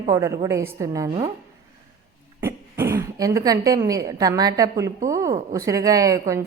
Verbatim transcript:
Powder కూడా వేస్తున్నాను. ఎందుకంటే మీ టమాటా పులుపు ఉసిరికాయ కొంచెం